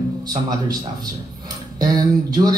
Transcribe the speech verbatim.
some other stuff, sir. And during